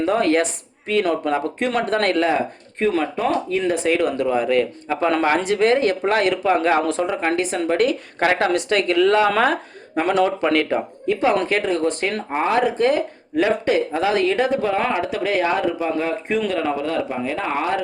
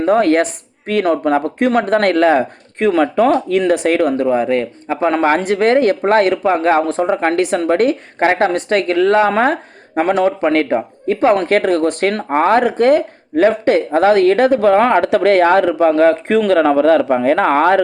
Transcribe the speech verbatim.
இருந்தோம் SP note பண்ண. அப்போ Q மட்டும் தானே இல்லை, Q மட்டும் இந்த சைடு வந்துடுவார். அப்போ நம்ம அஞ்சு பேர் எப்படிலாம் இருப்பாங்க அவங்க சொல்கிற கண்டிஷன் படி கரெக்டாக மிஸ்டேக் இல்லாமல் நம்ம நோட் பண்ணிட்டோம். இப்போ அவங்க கேட்டிருக்க கொஸ்டின் ஆறுக்கு லெஃப்ட்டு அதாவது இடது புறம் அடுத்தபடியாக யார் இருப்பாங்க, Qங்கிற நபர் தான் இருப்பாங்க. ஏன்னா ஆறு